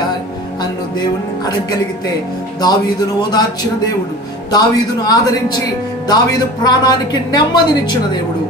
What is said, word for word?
అన్న దేవుణ్ణి అడగగలిగితే దావీదును ఓదార్చిన దేవుడు, దావీదును ఆదరించి దావీదు ప్రాణానికి నెమ్మదినిచ్చిన దేవుడు